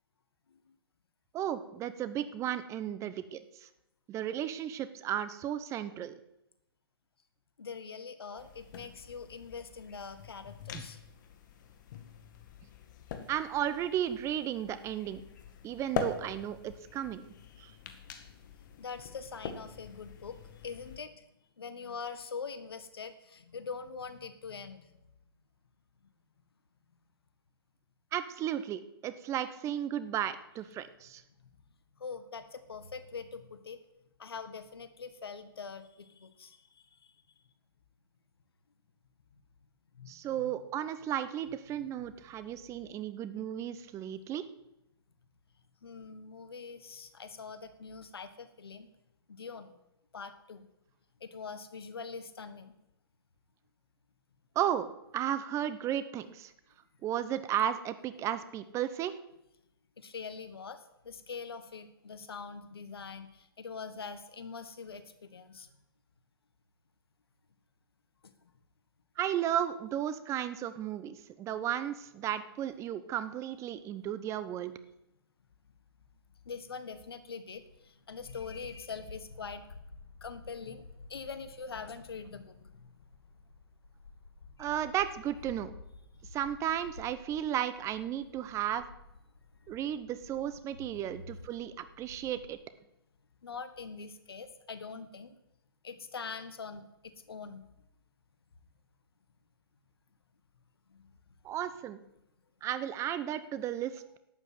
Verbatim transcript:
Oh, that's a big one in the decades. The relationships are so central. They really are. It makes you invest in the characters. I'm already reading the ending, even though I know it's coming. That's the sign of a good book, isn't it? When you are so invested, you don't want it to end. Absolutely. It's like saying goodbye to friends. Oh, that's a perfect way to put it. I have definitely felt that with books. So, on a slightly different note, have you seen any good movies lately? Hmm, movies. I saw that new sci fi film, Dune, Part two. It was visually stunning. Oh, I have heard great things. Was it as epic as people say? It really was. The scale of it, the sound design, it was as immersive experience. I love those kinds of movies, the ones that pull you completely into their world. This one definitely did, and the story itself is quite compelling, even if you haven't read the book. Uh, that's good to know. Sometimes I feel like I need to have read the source material to fully appreciate it. Not in this case, I don't think. It stands on its own. Awesome. I will add that to the list